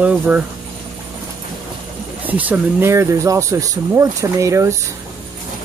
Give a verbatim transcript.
over. See some in there. There's also some more tomatoes.